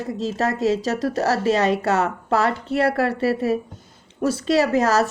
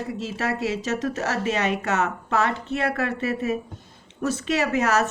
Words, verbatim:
गीता के चतुर्थ अध्याय का पाठ किया करते थे। उसके अभ्यास